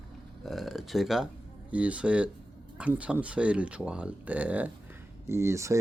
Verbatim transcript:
제가 이 서예 한참 서예를 좋아할 때 이 서예